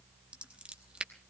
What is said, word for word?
(no speech)